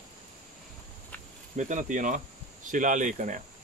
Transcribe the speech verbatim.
මෙතන තියෙනවා ශිලා ලේඛනයක්.